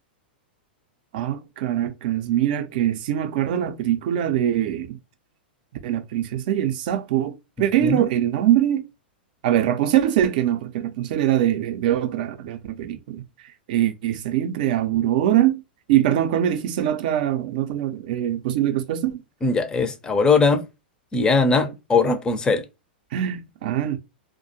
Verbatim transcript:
Ah, Caracas, mira que sí me acuerdo la película de, de la princesa y el sapo, pero Ujú. el nombre... A ver, Rapunzel sé que no, porque Rapunzel era de, de, de otra, de otra película. Eh, estaría entre Aurora y, perdón, ¿cuál me dijiste la otra, la otra eh, posible respuesta? Ya es Aurora, Diana o Rapunzel. Ah.